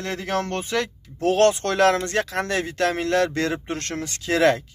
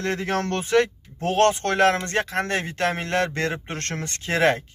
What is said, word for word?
Biladigan bo'lsak, bo'g'oz qo'ylarimizga qanday vitaminlar berib turishimiz kerak?